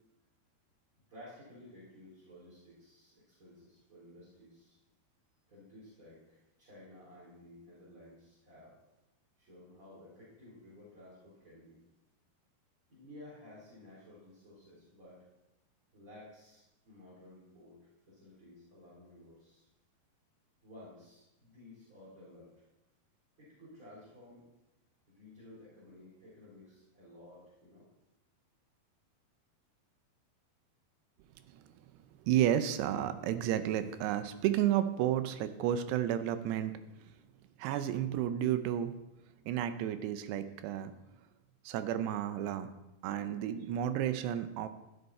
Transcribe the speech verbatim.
drastically reduce logistics expenses for industries. Countries like China and the Netherlands have shown how effective river transport can be. India has the natural resources but lacks modern port facilities along rivers. Once these are developed, it could transform regional economy, economics a lot, you know. Yes, uh, exactly. Like, uh, speaking of ports, like coastal development has improved due to inactivities like uh, Sagarmala and the moderation of